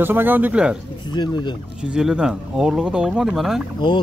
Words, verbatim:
So'maga unduklar? uch yuz ellik dan. uch yuz ellik dan. Og'irlig'i da og'irmadimi mana?